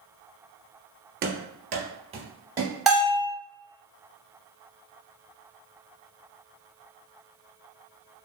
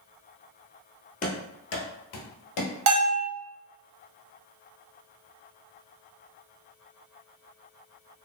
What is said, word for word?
(no speech)